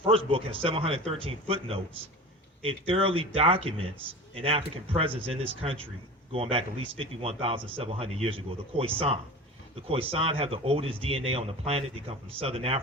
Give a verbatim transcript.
first book has seven hundred thirteen footnotes. It thoroughly documents an African presence in this country going back at least fifty-one thousand seven hundred years ago, the Khoisan. The Khoisan have the oldest D N A on the planet. They come from Southern Africa.